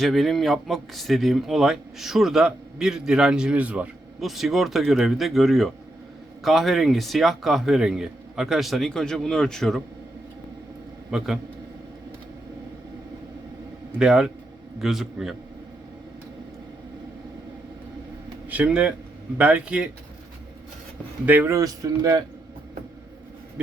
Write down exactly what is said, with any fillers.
Benim yapmak istediğim olay, şurada bir direncimiz var. Bu sigorta görevi de görüyor. Kahverengi, siyah kahverengi. Arkadaşlar ilk önce bunu ölçüyorum. Bakın. Değer gözükmüyor. Şimdi belki devre üstünde